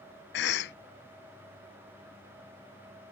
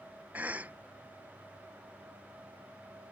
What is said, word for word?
(no speech)